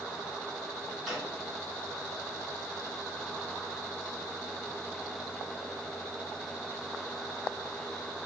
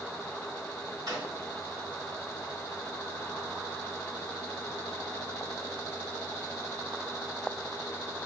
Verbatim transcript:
(no speech)